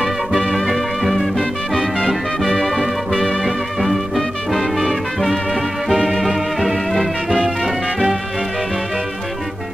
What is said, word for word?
(no speech)